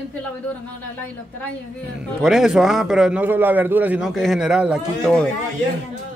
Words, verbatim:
La verdura no la, la, y lo trae, por eso, ah, pero no solo la verdura, sino que en general, aquí todo.